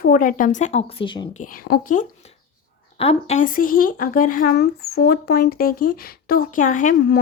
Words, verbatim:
Four atoms हैं oxygen के। Okay, अब ऐसे ही अगर हम फोर्थ पॉइंट देखें तो क्या है,